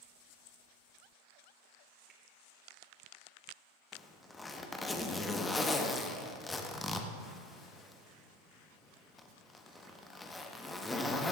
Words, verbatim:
(no speech)